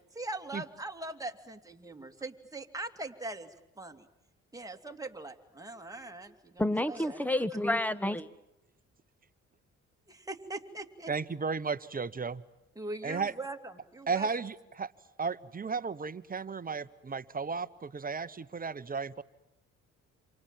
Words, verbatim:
See, I love, I love that sense of humor. See, see, I take that as funny. You know, some people are like, well, all right. From nineteen sixty-three to nineteen. Thank you very much, JoJo. Well, you're and welcome. You're and welcome. How did you? How, are, do you have a Ring camera in my my co-op? Because I actually put out a giant.